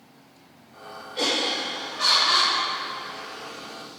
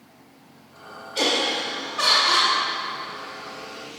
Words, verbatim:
(no speech)